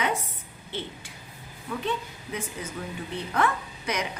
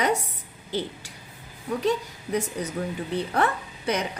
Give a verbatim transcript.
plus eight. Okay, this is going to be a pair